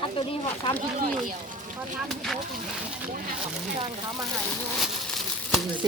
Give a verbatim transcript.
ตัวนี้เขาทำที่นี่เขาทำที่เขาจ้างเขามาหาอยู่